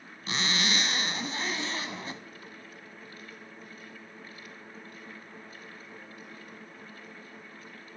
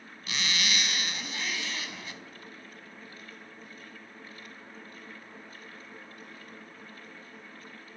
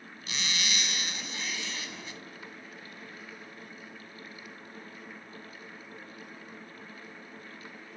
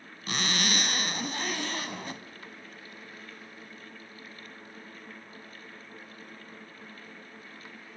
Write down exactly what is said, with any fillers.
(no speech)